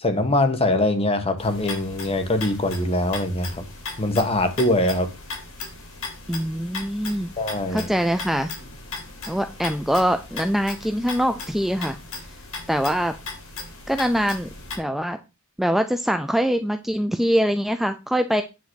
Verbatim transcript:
ใส่น้ำมันใส่อะไรเงี้ยครับทำเองไงก็ดีกว่าอยู่แล้วอะไรเงี้ยครับมันสะอาดด้วยครับอืมใช่เข้าใจเลยค่ะเพราะว่าแอมก็นานๆกินข้างนอกทีค่ะแต่ว่าก็นานๆแบบว่าแบบว่าจะสั่งค่อยมากินทีอะไรเงี้ยค่ะค่อยไป